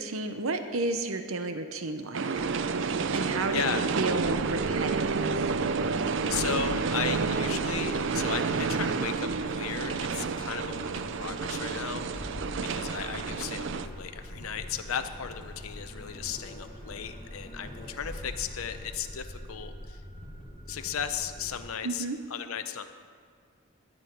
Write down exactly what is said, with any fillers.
routine. What is your daily routine like? And how does it Yeah. feel repetitive? So I usually, so I, I try to wake up earlier. It's kind of a work in progress right now because I, I do stay up late every night. So that's part of the routine is really just staying up late. And I've been trying to fix it. It's difficult. Success some nights, Mm-hmm. other nights not